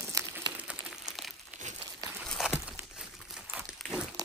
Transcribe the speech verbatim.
(no speech)